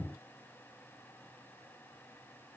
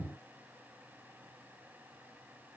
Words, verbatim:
(no speech)